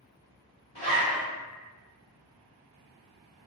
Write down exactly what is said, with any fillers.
(no speech)